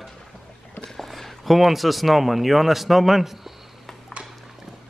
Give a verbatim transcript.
Who wants a snowman? You want a snowman?